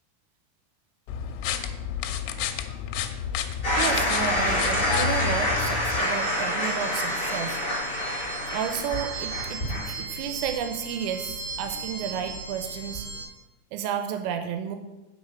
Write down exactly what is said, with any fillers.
Yes, you are right. And you know what? Suc- about talking about success. Also, it, it, it feels like I'm serious. Asking the right questions is half the battle. And